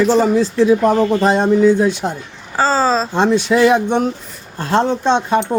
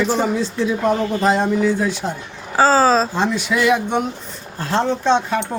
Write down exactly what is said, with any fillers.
এগুলো মিস্ত্রি পাবো কোথায়, আমি নিজেই সারি। আমি সেই একজন হালকা খাটো